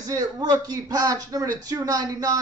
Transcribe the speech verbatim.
Is it rookie patch number to two ninety-nine?